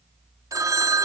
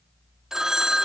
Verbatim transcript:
(no speech)